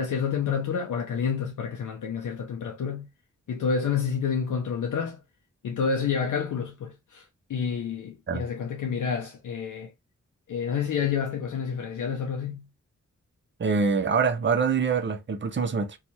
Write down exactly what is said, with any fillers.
a cierta temperatura o la calientas para que se mantenga a cierta temperatura. Y todo eso necesita de un control detrás. Y todo eso lleva cálculos, pues. Y, y haz de cuenta que miras, eh, eh, no sé si ya llevaste ecuaciones diferenciales o algo así. Eh, ahora, ahora debería verla, el próximo semestre.